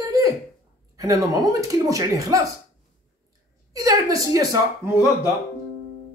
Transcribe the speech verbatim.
عليه حنا نورمالمون ما نتكلموش عليه خلاص. اذا عندنا سياسه مضاده